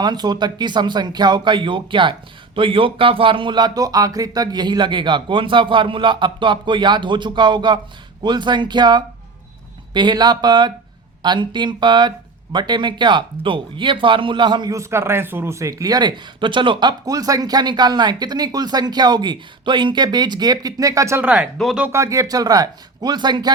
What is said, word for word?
सौ तक की सम संख्याओं का योग क्या है? तो योग का फार्मूला तो आखिरी तक यही लगेगा। कौन सा फार्मूला? अब तो आपको याद हो चुका होगा। कुल संख्या, पहला पद, अंतिम पद बटे में क्या? दो। ये फार्मूला हम यूज कर रहे हैं शुरू से। क्लियर है? तो चलो अब कुल संख्या निकालना है। कितनी कुल संख्या होगी? तो इनके बीच गैप कितने का चल रहा है? दो दो का गैप चल रहा है। कुल संख्या